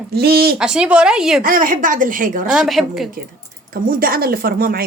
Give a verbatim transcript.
ليه؟ عشان يبقى قريب. انا بحب اعدل الحاجه. انا بحب كده. كمون ده انا اللي فرماه معايا.